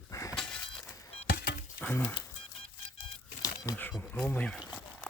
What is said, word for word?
Ну що, пробуємо.